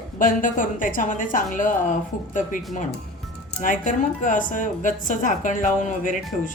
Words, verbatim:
बंद करून त्याच्यामध्ये चांगलं फुगतं पीठ म्हणून. नाहीतर मग असं गच्च झाकण लावून वगैरे ठेवू शकतो.